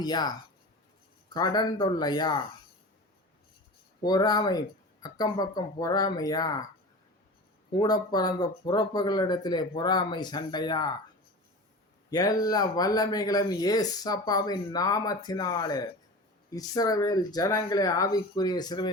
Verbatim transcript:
யா கடன் தொல்லையா, பொறாமை அக்கம் பக்கம் பொறாமையா, கூட பிறந்த புறப்புகளிடத்திலே பொறாமை சண்டையா, எல்லா வல்லமைகளும் ஏசப்பாவின் நாமத்தினாலே இஸ்ரவேல் ஜனங்களே ஆவிக்குரிய சிறுவை